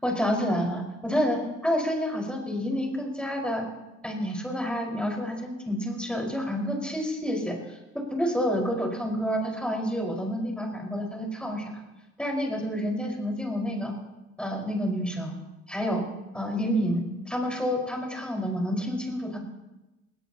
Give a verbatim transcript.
我找起来了，我觉得他的声音好像比银铃更加的，哎，你说的还描述的还真挺精确的，就好像更清晰一些。就不是所有的歌手唱歌他唱完一句我都能立马反应过来他在唱啥。但是那个就是《人间什么境》的那个呃那个女生，还有呃银铃，他们说他们唱的我能听清楚他